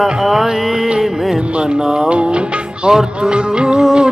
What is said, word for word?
आए मैं मनाऊं और तू